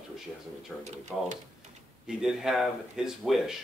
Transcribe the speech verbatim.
She hasn't returned any calls. He did have his wish